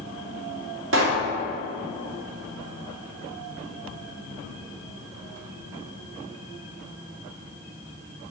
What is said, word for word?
(no speech)